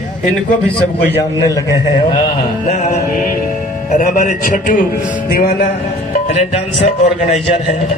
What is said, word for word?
इनको भी सब कोई जानने लगे हैं ना। और हमारे छोटू दीवाना डांसर ऑर्गेनाइजर है।